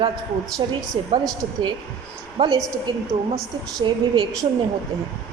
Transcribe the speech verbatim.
राजपूत शरीर से बलिष्ठ थे बलिष्ठ किंतु मस्तिष्क से विवेक शून्य होते हैं।